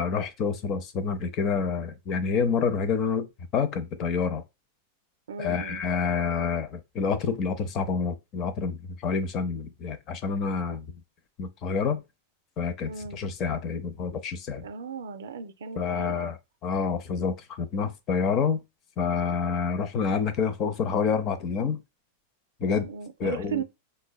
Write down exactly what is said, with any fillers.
رحت اقصر اسوان قبل كده. يعني هي المره الوحيده اللي انا رحتها كانت بطياره. آه مم. آه، القطر القطر صعب موت. القطر من حوالي مثلا، يعني عشان انا من القاهره، فكانت مم. ستاشر ساعه تقريبا او اربعتاشر ساعه. اه لا، دي ف كانت صعبة. اه بالظبط، فخدناها في الطياره، فرحنا قعدنا كده في الاقصر حوالي اربع ايام بجد. مم. رحت و-